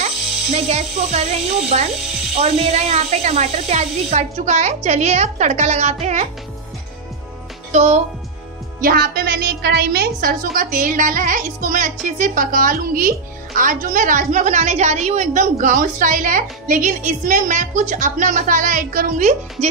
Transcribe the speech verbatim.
मैं गैस को कर रही हूँ बंद और मेरा यहाँ पे टमाटर प्याज भी कट चुका है। चलिए अब तड़का लगाते हैं। तो यहाँ पे मैंने एक कढ़ाई में सरसों का तेल डाला है, इसको मैं अच्छे से पका लूंगी। आज जो मैं राजमा बनाने जा रही हूँ एकदम गांव स्टाइल है, लेकिन इसमें मैं कुछ अपना मसाला ऐड करूंगी।